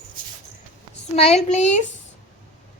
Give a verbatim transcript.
Smile please.